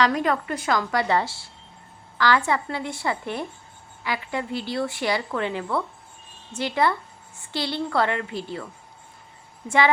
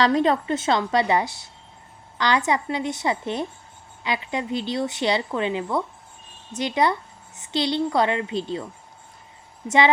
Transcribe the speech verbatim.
আমি ডক্টর শম্পা দাস। আজ আপনাদের সাথে একটা ভিডিও শেয়ার করে নেব, যেটা স্কেলিং করার ভিডিও। যারা